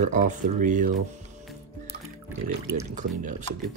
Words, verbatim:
off the reel. Get it good and cleaned up. So get